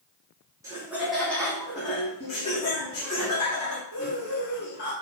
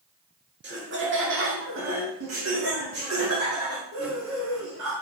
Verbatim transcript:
(no speech)